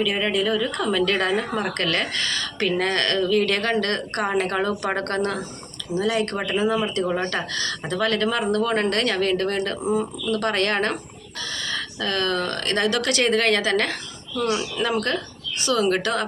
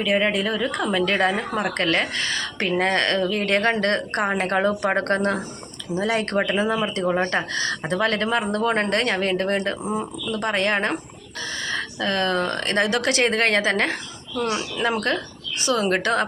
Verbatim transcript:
വീഡിയോയുടെ അടിയിൽ ഒരു കമൻറ്റ് ഇടാൻ മറക്കല്ലേ. പിന്നെ വീഡിയോ കണ്ട് കാണേക്കാളും ഉപ്പാടൊക്കെ ഒന്ന് ഒന്ന് ലൈക്ക് ബട്ടൺ ഒന്ന് അമർത്തിക്കോളൂ കേട്ടോ. അത് പലരും മറന്നു പോകുന്നുണ്ട്. ഞാൻ വീണ്ടും വീണ്ടും ഒന്ന് പറയുകയാണ്. ഇതൊക്കെ ചെയ്ത് കഴിഞ്ഞാൽ തന്നെ നമുക്ക് സുഖം കിട്ടും.